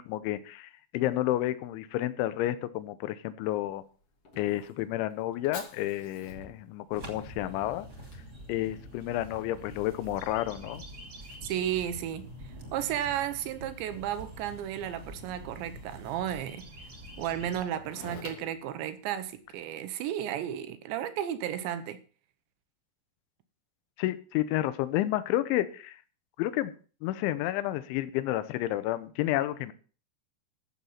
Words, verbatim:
como que ella no lo ve como diferente al resto, como por ejemplo eh, su primera novia, eh, no me acuerdo cómo se llamaba, eh, su primera novia pues lo ve como raro, ¿no? Sí, sí. O sea, siento que va buscando él a la persona correcta, ¿no? Eh, o al menos la persona que él cree correcta, así que sí, ahí, la verdad que es interesante. Sí, sí, tienes razón. Es más, creo que, creo que, no sé, me dan ganas de seguir viendo la serie, la verdad. Tiene algo que